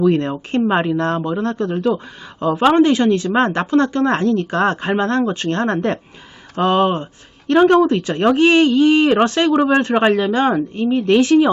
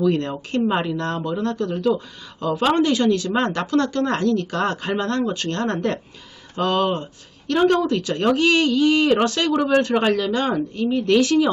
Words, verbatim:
보이네요. 킨말이나 뭐 이런 학교들도 어, 파운데이션이지만 나쁜 학교는 아니니까 갈만한 것 중에 하나인데 어, 이런 경우도 있죠. 여기 이 러셀 그룹을 들어가려면 이미 내신이